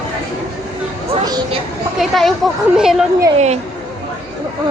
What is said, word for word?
Sa init. Pakita yung cocomelon niya eh.